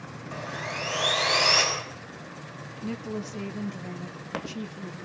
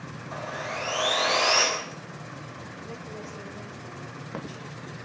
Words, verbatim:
Nicholas A. Lindbergh, Chief Mate.